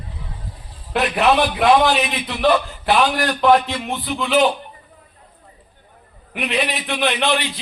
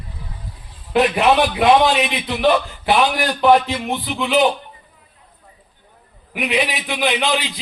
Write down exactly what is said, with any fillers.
గ్రామ గ్రామాన్ని ఏదైతుందో కాంగ్రెస్ పార్టీ ముసుగులో నువ్వేదైతుందో ఎన్ఆర్ఈ